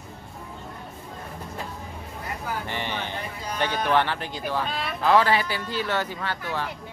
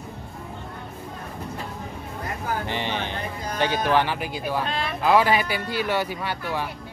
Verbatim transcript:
ได้กี่ตัวนับได้กี่ตัวเอาได้ให้เต็มที่เลยสิบห้าตัว